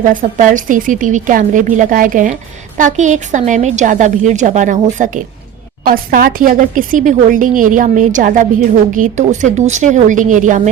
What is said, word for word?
जगह सब पर सीसीटीवी कैमरे भी लगाए गए हैं ताकि एक समय में ज्यादा भीड़ जमा न हो सके। और साथ ही अगर किसी भी होल्डिंग एरिया में ज्यादा भीड़ होगी तो उसे दूसरे होल्डिंग एरिया में